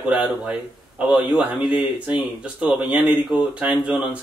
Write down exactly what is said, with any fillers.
कुराहरू भए अब यो हामीले चाहिँ जस्तो अब यहाँनेरिको टाइम जोन